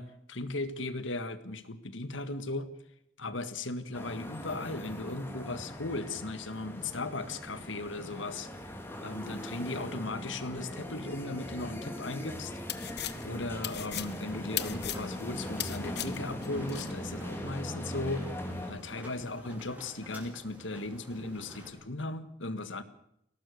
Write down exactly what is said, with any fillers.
Trinkgeld gebe, der halt mich gut bedient hat und so. Aber es ist ja mittlerweile überall, wenn du irgendwo was holst, ne, ich sag mal einen Starbucks-Kaffee oder sowas, ähm, dann drehen die automatisch schon das Tablet um, damit du noch einen Tipp eingibst. Oder ähm, wenn du dir irgendwo was holst, wo du es an der Theke abholen musst, dann ist das auch meistens so. Äh, teilweise auch in Jobs, die gar nichts mit der Lebensmittelindustrie zu tun haben, irgendwas an